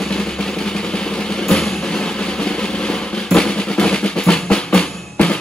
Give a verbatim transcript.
(no speech)